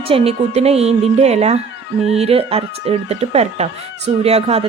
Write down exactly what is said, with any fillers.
ചെന്നിക്കൂത്തിന് ഈന്തിൻ്റെ ഇല നീര് അരച്ച് എടുത്തിട്ട് പുരട്ടാം. സൂര്യാഘാത